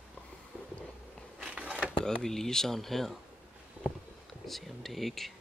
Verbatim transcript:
Gør vi lige sådan her. Se om det ikke